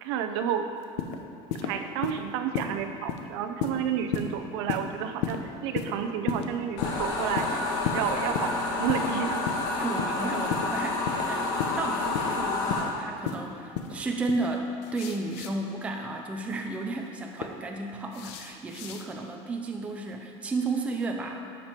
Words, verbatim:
看了之后，还当时当下还没跑，然后看到那个女生走过来，我觉得好像那个场景就好像那个女生走过来要要把我冷气堵住，我就在上他可能是真的对那女生无感啊，就是有点想赶紧跑了，也是有可能的，毕竟都是青葱岁月吧。